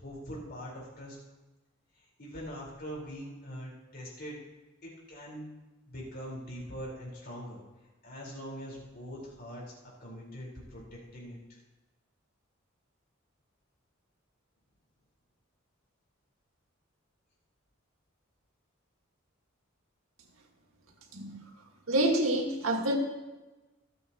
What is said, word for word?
hopeful part of trust. Even after being uh, tested, it can become deeper and stronger as long as both hearts are committed to protecting it. Lately, I've been